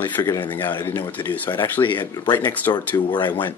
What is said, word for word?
really figured anything out. I didn't know what to do. So I'd actually had right next door to where I went